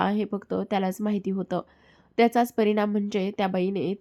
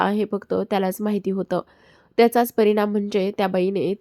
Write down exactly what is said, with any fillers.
आहे फक्त त्यालाच माहिती होतं. त्याचाच परिणाम म्हणजे त्या बाईने